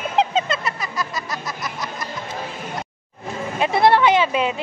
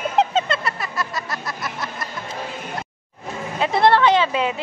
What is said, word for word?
Ito na lang kaya, be.